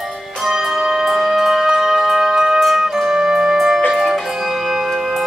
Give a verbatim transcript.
(no speech)